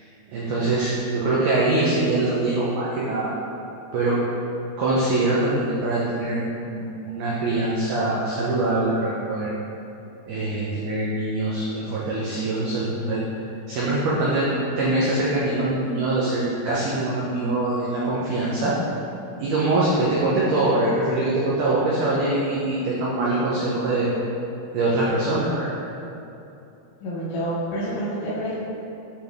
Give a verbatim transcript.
Entonces, yo creo que ahí sería el riesgo más que nada, pero considero también que para tener un- una crianza saludable, para poder eh, tener niños eh, fortalecidos en salud mental, siempre es importante tener esa cercanía con el niño de ser casi como un amigo en la confianza y como vos, que te cuente todo, ¿verdad? Es preferible que te cuente a vos que se vaya y, y tenga malos consejos de, de otras personas, ¿verdad? Chau, chau. Parece una excelente